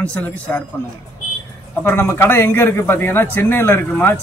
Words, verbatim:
Share பண்ணுங்க. அப்புறம் நம்ம கடை எங்க இருக்கு பாத்தீங்கன்னா சென்னையில இருக்குமா.